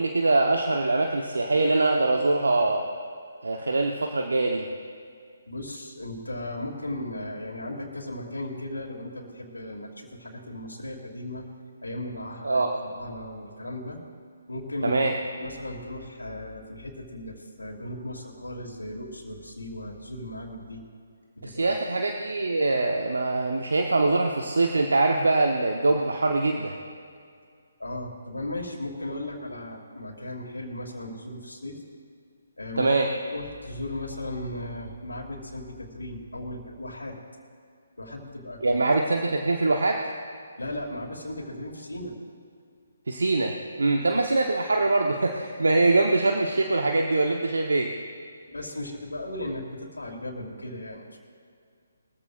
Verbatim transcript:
كده اشهر الاماكن السياحيه اللي انا اقدر ازورها آه، خلال الفتره الجايه دي. بص انت ممكن يعني عندك كذا مكان كده لو انت بتحب انك تشوف الحاجات المصريه القديمه ايام العهد اه. الفراعنه والكلام ده. ممكن تمام. مثلا تروح آه، في الحتت اللي في جنوب مصر خالص زي الاقصر سيوه تزور المعابد دي. بس يا اخي الحاجات دي آه، ما مش هينفع نزورها في الصيف، انت عارف بقى الجو بيبقى حر جدا. اه طب ماشي، ممكن اقول لك على مكان حلو مثلا تزوره في الصيف. آه، ممكن تمام. تروح تزور مثلا آه، معبد سانت كاترين او الواحات. الواحات بتبقى يعني معابد كويسه. سانت كاترين في الواحات؟ لا لا، معبد سانت كاترين في سينا. في سينا. امم طب ما سينا تبقى حر برضه ما هي جنب شرم الشيخ والحاجات دي، ولا انت شايف ايه؟ بس مش هتبقى قوي انك بتطلع الجبل وكده يعني.